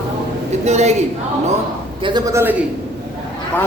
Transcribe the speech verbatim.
कितनी हो जाएगी? नौ। कैसे पता लगी?